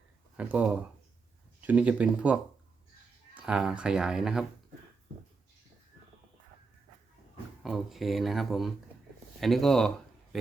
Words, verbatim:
แล้วก็ชุดนี้จะเป็นพวกขยายนะครับโอเคนะครับผมอันนี้ก็